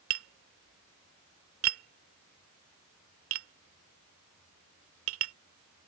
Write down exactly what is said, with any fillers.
(no speech)